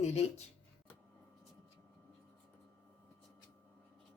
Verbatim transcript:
Şimdilik